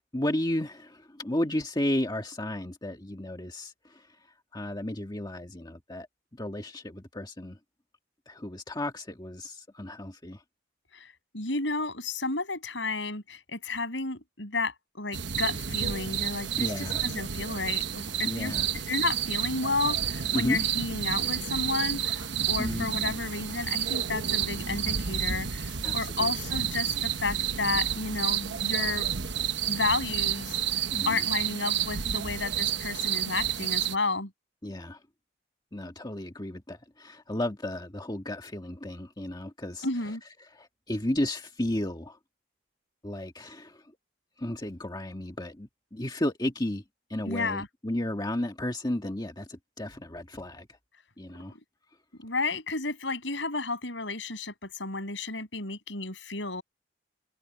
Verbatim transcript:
What do you what would you say are signs that you notice, uh, that made you realize, you know, that the relationship with the person who was toxic was unhealthy? You know, some of the time it's having that, like, gut feeling. You're like, "This just Yeah. doesn't feel right." Like, if you're Yeah. if you're not feeling well when you're Mhm. hanging out with someone or for Mhm. whatever reason, I think that's a big indicator. Or Absolutely. also just the fact that, you know, your values aren't Mhm. lining up with the way that this person is acting as well. Yeah. No, totally agree with that. I love the the whole gut feeling thing, you know, because Mhm. if you just feel like I wouldn't say grimy, but you feel icky in a Yeah. way when you're around that person, then yeah, that's a definite red flag, you know? Right? Because if, like, you have a healthy relationship with someone, they shouldn't be making you feel